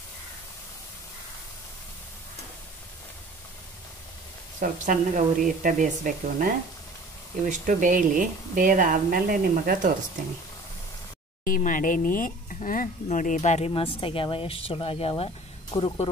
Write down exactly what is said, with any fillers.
ಸ್ವಲ್ಪ ಸಣ್ಣಗೆ ಉರಿ ಇಟ್ಟ ಬೇಯಿಸ್ಬೇಕು ಇವನ್ನ. ಇವಿಷ್ಟು ಬೇಯಲಿ. ಬೇಯ್ದಾದ್ಮೇಲೆ ನಿಮಗೆ ತೋರಿಸ್ತೀನಿ. ಮಾಡೇನಿ. ಹಾಂ ನೋಡಿ, ಭಾರಿ ಮಸ್ತ್ ಆಗ್ಯಾವ, ಎಷ್ಟು ಚಲೋ ಆಗ್ಯಾವ. ಕುರು ಕುರು